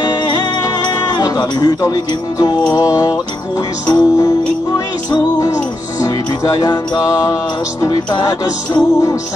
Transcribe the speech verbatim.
我带你去到你见过一归宿，一归宿， Muy pizza y andas, tu